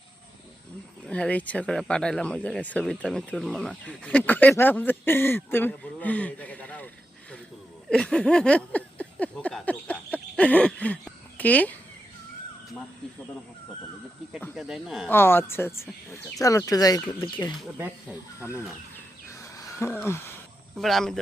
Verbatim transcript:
হ্যাঁ ইচ্ছা করে পাঠাইলাম ওই জায়গায়, ছবি তো আমি তুলবো না, কইলাম যে তুমি কি ও আচ্ছা আচ্ছা চলো একটু যাই দেখি। এবার আমি